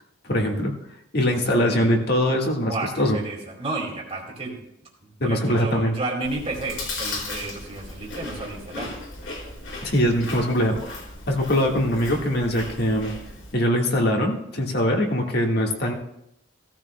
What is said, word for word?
por ejemplo. Y la instalación de todo eso es más Buah, qué costoso, pereza. No, y aparte que, es por más ejemplo, compleja yo, yo también. armé mi P C, el, el, los Cyber que no sabía instalar. Sí, es mucho más complejo. Hace poco lo hablaba con un amigo que me decía que um, ellos lo instalaron sin saber y como que no es tan